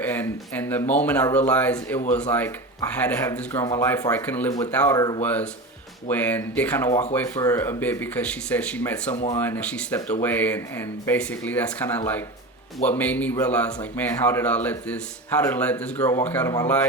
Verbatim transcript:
And and the moment I realized it was like I had to have this girl in my life or I couldn't live without her was when they kind of walk away for a bit because she said she met someone and she stepped away, and, and basically that's kind of like what made me realize, like, man, how did I let this how did I let this girl walk out of my life?